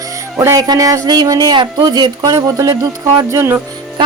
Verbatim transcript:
ওরা এখানে আসলেই মানে এত জেদ করে বোতলের দুধ খাওয়ার জন্য।